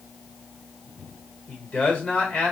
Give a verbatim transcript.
He does not ask